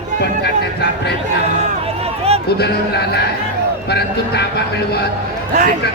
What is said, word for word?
पण करण्याचा प्रयत्न उधळून आलाय, परंतु ताबा मिळवत